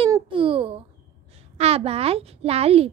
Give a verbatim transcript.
কিন্তু আবার লাল